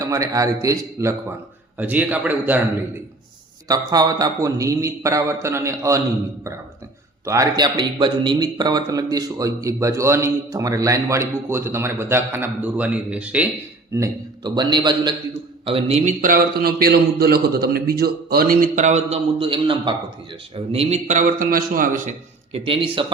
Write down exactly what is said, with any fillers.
તમારે આ રીતે જ લખવાનું। હજી એક આપણે ઉદાહરણ લઈ લઈએ। તફાવત આપો નિયમિત પરાવર્તન અને અનિયમિત પરાવર્તન। તો આ રીતે આપણે એક બાજુ નિયમિત પરાવર્તન લખી દઈશું, એક બાજુ અનિયમિત। તમારે લાઈનવાળી બુક હોય તો તમારે બધા ખાના દોરવાની રહેશે નહીં, તો બંને બાજુ લખી દીધું। હવે નિયમિત પરાવર્તનનો પહેલો મુદ્દો લખો તો તમને બીજો અનિયમિત પરાવર્તનનો મુદ્દો એમનામ પાકો થઈ જશે। હવે નિયમિત પરાવર્તનમાં શું આવે છે કે તેની સપાટી